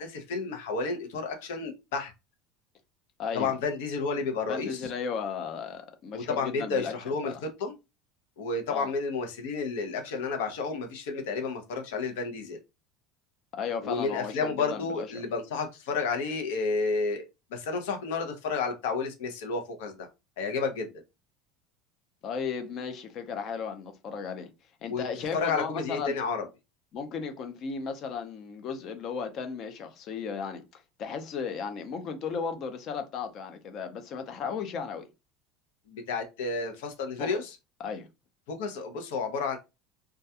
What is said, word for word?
أحداث الفيلم حوالين إطار أكشن بحت. طبعًا أيوه. فان ديزل هو اللي بيبقى فان ديزل الرئيس. أيوه مشهور وطبعًا جدًا بيبدأ يشرح بالأكشن لهم فعلًا. الخطة، وطبعًا آه. من الممثلين ال الأكشن اللي أنا باعشقهم ما فيش فيلم تقريبًا ما اتفرجتش عليه لفان ديزل. أيوه فعلًا ومن هو مشهور أفلامه جدًا برضه اللي بالأكشن. بانصحك تتفرج عليه آآ، بس أنا أنصحك النهارده تتفرج على بتاع ويل سميث اللي هو فوكس ده، هيعجبك جدًا. طيب ماشي، فكرة حلوة إن أتفرج عليه. أنت شايف وتتفرج إن على هو كوميدي إيه تاني مثلًا عربي. ممكن يكون في مثلًا جزء اللي هو تنمية شخصية يعني، تحس يعني ممكن تقول لي برضه الرسالة بتاعته يعني كده، بس ما تحرقهوش يعني أوي. بتاعة فاست أند فوكس. فيوريوس أيوه. فوكس بُص هو عبارة عن